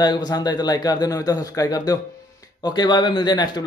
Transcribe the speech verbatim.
पसंद आए तो लाइक कर दो, नहीं तो सबसक्राइब कर दो। ओके बाय बाय, मिलते हैं नेक्स्ट।